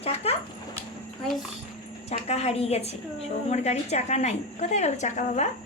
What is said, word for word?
চাকা চাকা হারিয়ে গেছে, সৌম্যর গাড়ির চাকা নাই। কোথায় গেল চাকা বাবা?